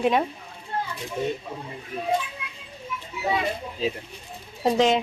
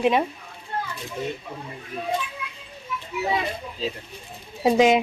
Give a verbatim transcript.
എന്തിനാ? എന്തേ?